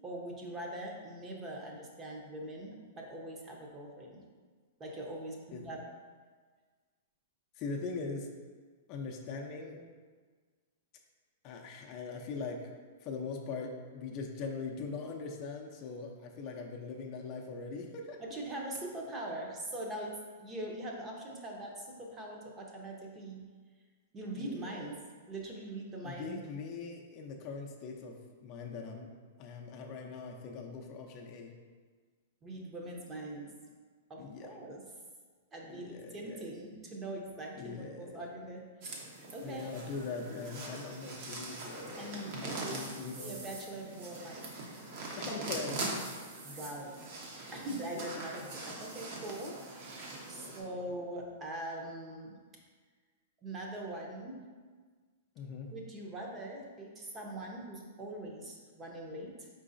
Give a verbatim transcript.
Or would you rather never understand women but always have a girlfriend? Like you're always put up. See, the thing is, understanding, uh, I, I feel like for the most part, we just generally do not understand. So I feel like I've been living that life already. But you'd have a superpower. So now it's, you, you have the option to have that superpower to automatically, you read minds, literally read the mind. Give me, in the current state of mind that I'm, I am at right now, I think I'll go for option A. Read women's minds, of yes. course. And be yeah, tempting yeah. to know exactly yeah. what goes on in there. Okay. Yeah, I'll do that. Uh, and be a bachelor for like, okay. Wow. I did not have okay, cool. So, um, another one. Mm-hmm. Would you rather date someone who's always running late